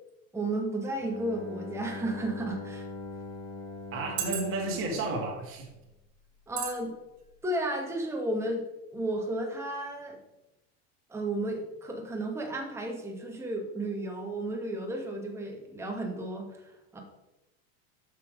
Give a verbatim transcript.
我们不在一个国家。啊，那那是线上了吧？呃，对啊，就是我们，我和他，呃，我们可可能会安排一起出去旅游，我们旅游的时候就会聊很多。